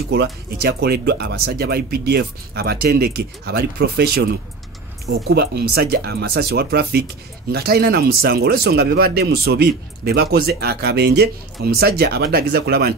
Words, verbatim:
kikolwa ekyakoleddwa abasajja ba U P D F abatendeke abali professional okuba omusajja amasasi wa traffic nga talina na musango olw'ensonga bebadde musobi bebakoze akabenje omusajja abadde agiza kulaba